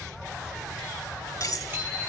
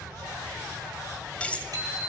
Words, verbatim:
(no speech)